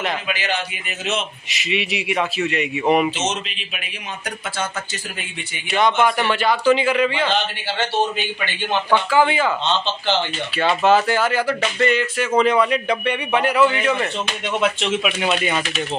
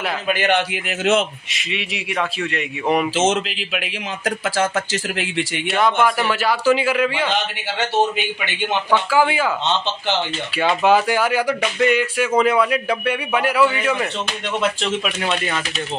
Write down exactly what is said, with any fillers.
बढ़िया राखी देख रहे हो आप, श्री जी की राखी हो जाएगी ओम। दो रुपए की पड़ेगी मात्र, पचास पच्चीस रुपए की बेचेगी। क्या बात है, मजाक तो नहीं कर रहे भैया? मजाक नहीं कर रहे, दो रुपए की पड़ेगी मात्र। पक्का भैया? हाँ पक्का भैया। क्या बात है यार, यार तो डब्बे एक से एक होने वाले, डब्बे भी बने रहो वीडियो में। देखो बच्चों की पड़ने वाली, यहाँ से देखो।